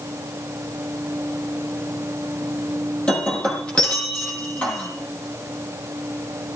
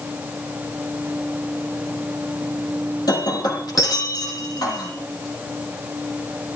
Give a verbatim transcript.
(no speech)